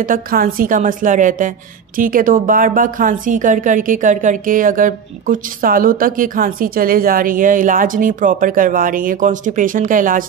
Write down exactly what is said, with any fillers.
तक खांसी का मसला रहता है, ठीक है। तो बार बार खांसी कर करके कर करके अगर कुछ सालों तक ये खांसी चले जा रही है, इलाज नहीं प्रॉपर करवा रही है, कॉन्स्टिपेशन का इलाज